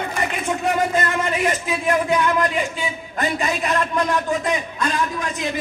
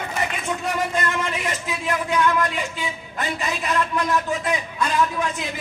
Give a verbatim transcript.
सुटलं म्हणते आम्हाला एसटीत येऊ द्या आम्हाला एसटीत आणि काही काळात मनात होते आणि आदिवासी